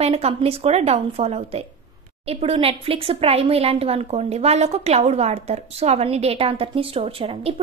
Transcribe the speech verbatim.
పైన కంపెనీస్ కూడా down fall అవుతాయి. ఇప్పుడు నెట్ఫ్లిక్స్, ప్రైమ్ ఇలాంటివి అనుకోండి, వాళ్ళు ఒక క్లౌడ్ వాడతారు. సో అవన్నీ డేటా అంతటిని స్టోర్ చేయడానికి. ఇప్పుడు